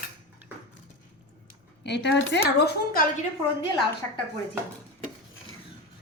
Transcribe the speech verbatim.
এটা হচ্ছে রসুন কালো জিরে ফোড়ন দিয়ে লাল শাকটা করেছি।